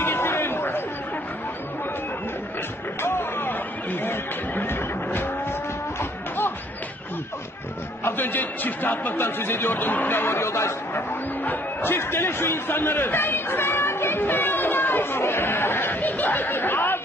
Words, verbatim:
Az önce çifte atmaktan söz ediyordun Flavor yoldaş. Çiftele şu insanları. Ben hiç merak etmeyin.